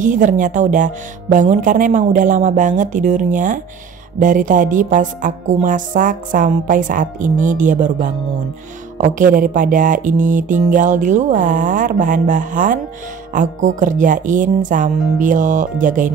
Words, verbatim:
Ternyata udah bangun karena emang udah lama banget tidurnya. Dari tadi pas aku masak sampai saat ini dia baru bangun. Oke, daripada ini tinggal di luar bahan-bahan, aku kerjain sambil jagain